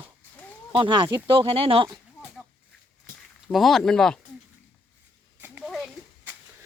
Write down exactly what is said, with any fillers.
ฮอดห้าสิบโตแค่ไหนเนาะบ่ฮอดมันบ่